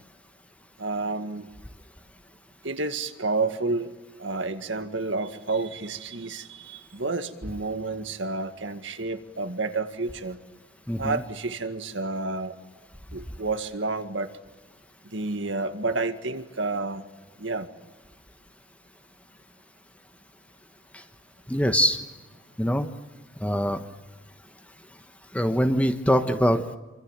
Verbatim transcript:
Um, it is powerful uh, example of how history's worst moments uh, can shape a better future. Our Mm-hmm. decisions uh, w- was long, but the uh, but I think uh, yeah. Yes, you know, uh, uh, when we talk about